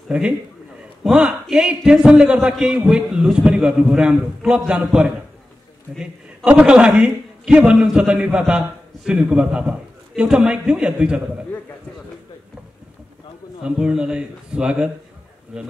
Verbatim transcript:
हो कि उहाँ यही टेन्सनले गर्दा केही वेट लुज पनि गर्नुभयो राम्रो क्लब जानु परेन ओके अबका लागि के भन्नुहुन्छ त निर्माता सुनिल कुमार थापा एउटा माइक दिउँ या दुईटा तपाईलाई सम्पूर्णलाई स्वागत